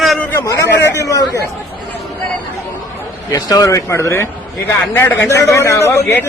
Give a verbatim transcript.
ಎಷ್ಟು hour wait ಮಾಡಿದ್ರಿ? ಈಗ ಹನ್ನೆರಡು ಗಂಟೆಗೆ ನಾವು ಗೇಟ್